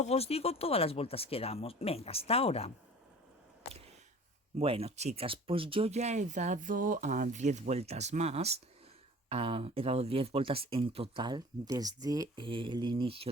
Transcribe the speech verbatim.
os digo todas las vueltas que damos. Venga, hasta ahora. Bueno, chicas, pues yo ya he dado uh, diez vueltas más. Uh, he dado diez vueltas en total desde eh, el inicio